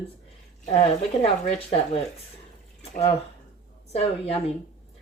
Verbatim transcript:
Uh, look at how rich that looks. Oh, so yummy.